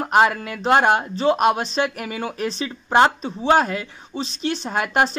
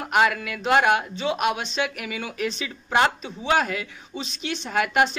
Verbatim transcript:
are N A द्वारा जो आवश्यक एमिनो एसिड प्राप्त हुआ है उसकी सहायता से